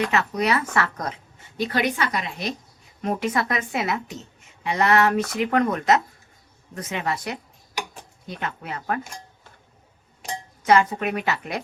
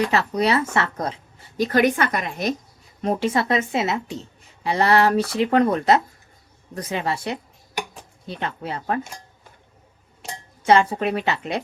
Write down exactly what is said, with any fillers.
टाकूया साखर. ही खडी साखर आहे, मोठी साखर असते ना ती, याला मिश्री पण बोलतात दुसऱ्या भाषेत. ही टाकूया आपण. चार तुकडे मी टाकले.